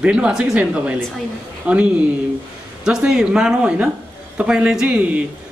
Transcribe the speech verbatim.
भेट्नु भएको छ कि छैन तपाईले? छैन। अनि जस्तै मानौ हैन तपाईले चाहिँ